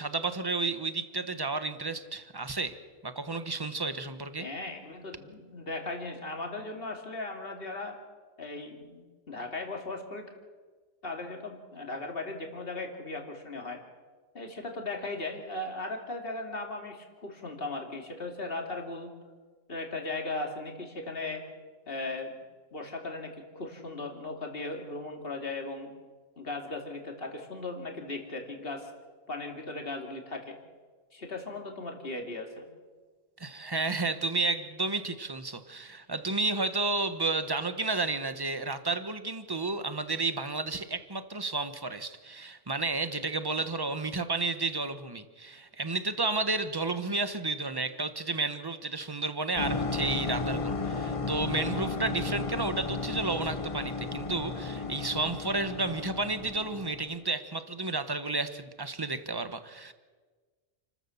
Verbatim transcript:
সাদা পাথরের ওই ওই দিকটাতে যাওয়ার ইন্টারেস্ট আছে বা কখনো কি শুনছো এটা সম্পর্কে? হ্যাঁ, এগুলো তো দেখার জিনিস। আমাদের জন্য আসলে আমরা যারা এই ঢাকায় বসবাস করি তাদের জন্য ঢাকার বাইরে যে কোনো জায়গায় খুবই আকর্ষণীয় হয়, সেটা তো দেখাই যায়। আর একটা জায়গার নাম আমি খুব শুনতাম আর কি, সেটা হচ্ছে রাতারগুল একটা জায়গা আছে নাকি, সেখানে বর্ষাকালে নাকি খুব সুন্দর নৌকা দিয়ে ভ্রমণ করা যায় এবং গাছ গাছালিতে থাকে, সুন্দর নাকি দেখতে আর কি, গাছ পানির ভিতরে গাছগুলি থাকে। সেটা সম্বন্ধে তোমার কি আইডিয়া আছে? হ্যাঁ হ্যাঁ, তুমি একদমই ঠিক শুনছো। আহ, তুমি হয়তো ব- জানো কি না জানি না যে রাতারগুল কিন্তু আমাদের এই বাংলাদেশে একমাত্র সোয়াম্প ফরেস্ট, মানে যেটাকে বলে ধরো মিঠা পানির যে জলভূমি। এমনিতে তো আমাদের জলভূমি আছে দুই ধরনের, একটা হচ্ছে যে ম্যানগ্রোভ যেটা সুন্দরবনে, আর হচ্ছে এই রাতারগুল। তো ম্যানগ্রোভটা ডিফারেন্ট কেন, ওটা তো হচ্ছে যে লবণাক্ত পানিতে, কিন্তু এই সোয়াম্প ফরেস্ট বা মিঠা পানির যে জলভূমি এটা কিন্তু একমাত্র তুমি রাতারগুলে আসতে আসলে দেখতে পারবা।